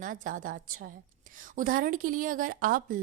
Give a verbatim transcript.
ज़्यादा अच्छा है। उदाहरण के लिए अगर आप